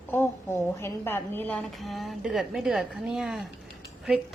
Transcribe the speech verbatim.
โอ้โหเห็นแบบนี้แล้วนะคะเดือดไม่เดือดคะเนี่ยพริก